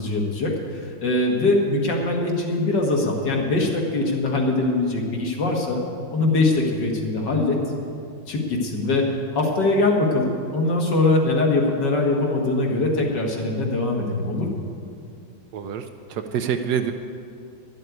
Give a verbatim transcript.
yatacak. Eee, ve mükemmeliyetçiliği biraz azalt. Yani beş dakika içinde halledilebilecek bir iş varsa onu beş dakika içinde hallet, çık gitsin ve haftaya gel bakalım. Ondan sonra neler yapıp neler yapamadığına göre tekrar seninle devam edelim, olur mu? Olur. Çok teşekkür ederim.